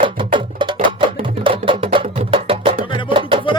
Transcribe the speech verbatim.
nga dem ba dugg fa